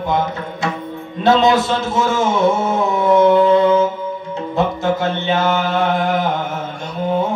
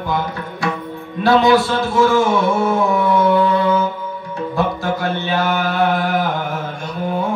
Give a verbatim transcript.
नमो सद्गुरु भक्त कल्याण नमो